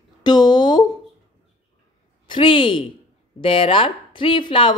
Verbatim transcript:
two, three. There are three flowers.